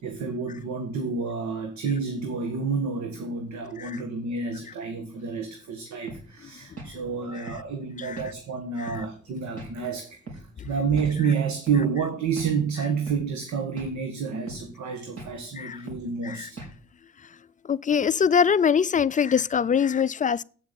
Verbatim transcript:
if I would want to uh, change into a human or if I would uh, want to remain as a tiger for the rest of its life. So uh, I mean that, that's one uh, thing I can ask. So that makes me ask you, what recent scientific discovery in nature has surprised or fascinated you the most? Okay, so there are many scientific discoveries which fast